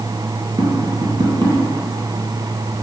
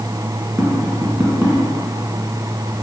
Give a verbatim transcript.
(no speech)